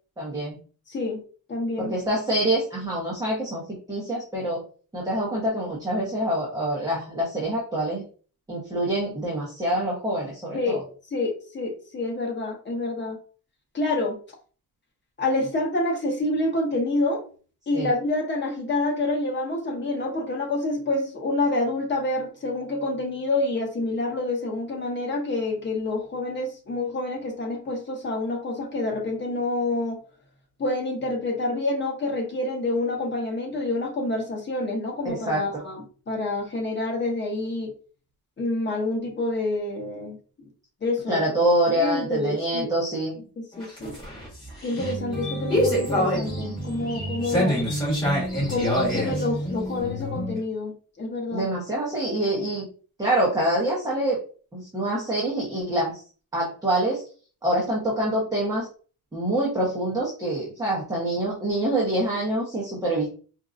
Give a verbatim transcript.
también. Sí, Porque también. estas series, ajá, uno sabe que son ficticias, pero no te has dado cuenta que muchas veces a- a- las, las series actuales influyen demasiado en los jóvenes, sobre Sí, todo. sí, sí, sí, es verdad, es verdad. Claro, al estar tan accesible el contenido y la Sí, vida tan agitada que ahora llevamos también, ¿no? Porque una cosa es pues una de adulta ver según qué contenido y asimilarlo de según qué manera que, que los jóvenes, muy jóvenes que están expuestos a unas cosas que de repente no pueden interpretar bien o que requieren de un acompañamiento y de unas conversaciones, ¿no? Como para, exacto. para generar desde ahí mm, algún tipo de, de eso, de Aclaratoria, conocimiento, de sí, entendimiento, sí. sí, sí, sí. Qué interesante, este tema es muy Music interesante. volume. Cómo, Sending the cómo, sunshine into cómo your consumen ears. los, los jóvenes el contenido, es verdad. Demasiado, sí. Y, y claro, cada día sale pues, nuevas series y, y las actuales ahora están tocando temas muy profundos que, o sea, hasta niños, niños de diez años sin supervisión